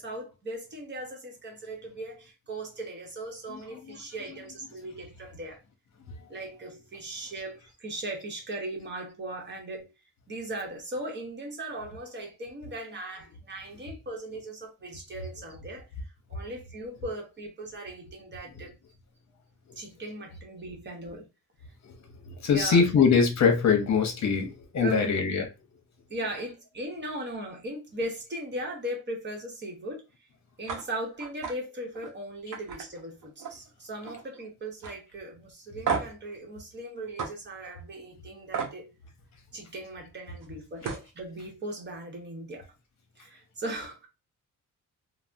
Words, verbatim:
South West India also is considered to be a coastal area, so so many fishy items is we get from there, like uh, fish, uh, fish, uh, fish curry, malpua, and uh, these are the, so Indians are almost, I think that ninety percentages of vegetarians are there. Only few per- peoples are eating that uh, chicken, mutton, beef, and all. So Yeah, seafood is preferred mostly in that uh, area. yeah. It's in no, no, no. In West India, they prefer the seafood. In South India, they prefer only the vegetable foods. Some of the peoples like uh, Muslim country, Muslim religions are be eating that uh, chicken, mutton, and beef. But the beef was banned in India. So